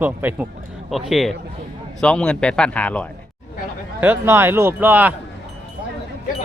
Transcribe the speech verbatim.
ลงไปโอเคสองหมื่นแปดพันห้าร้อยเทิกน้อยรูปรอ